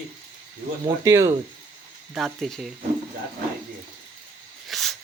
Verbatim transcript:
मोठे दात त्याचे.